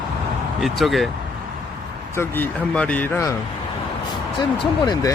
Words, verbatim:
이쪽에 저기 한 마리랑 쟤는 천번인데